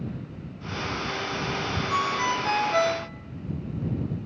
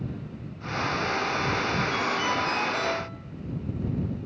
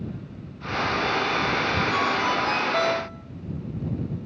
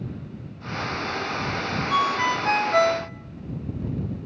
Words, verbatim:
(no speech)